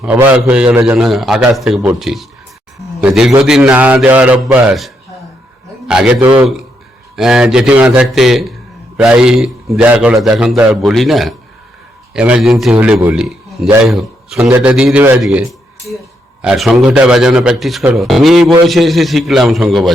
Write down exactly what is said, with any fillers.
অবাক হয়ে গেল যেন আকাশ থেকে পড়ছিস। দীর্ঘদিন না দেওয়ার অভ্যাস। আগে তো জেঠিমা থাকতে প্রায় দেওয়া করাতো, এখন তো আর বলি না, এমার্জেন্সি হলে বলি। যাই হোক, সন্ধ্যাটা দিয়ে দেবে আজকে, আর শঙ্খটা বাজানো প্র্যাকটিস করো। আমি বয়সে এসে শিখলাম শঙ্খ বাজানো।